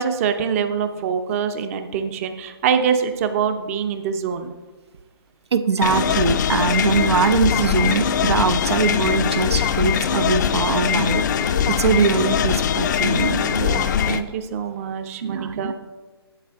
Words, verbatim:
a certain level of focus in attention. I guess it's about being in the zone. Exactly, and when you are in the zone, the outside world just fades away for a while. It's a really peaceful feeling. Thank you so much, Monica.